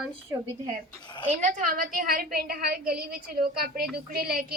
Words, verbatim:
ਸ਼ੋਭਿਤ ਹੈ। ਇਹਨਾਂ ਥਾਵਾਂ ਤੇ ਹਰ ਪਿੰਡ ਹਰ ਗਲੀ ਵਿੱਚ ਲੋਕ ਆਪਣੇ ਦੁੱਖੜੇ ਲੈ ਕੇ